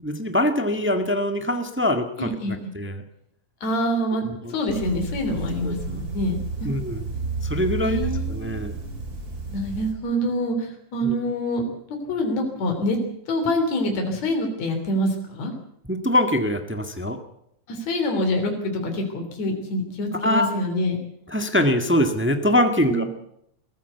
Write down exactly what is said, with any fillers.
別にバレてもいいやみたいなのに関してはロックかけてなくええ。て。ああ、ま、そうですよね。そういうのもありますもんね。うん、それぐらいですかへえ。ね。なるほど。あうん。の、ところでなんかネットバンキングとかそういうのってやってますか？ネットバンキングやってますよ。あ、そういうのもじゃあロックとか結構きゅい気に気をつけますああ、よね。確かにそうですね。ネットバンキング